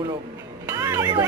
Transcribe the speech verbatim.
Tulog.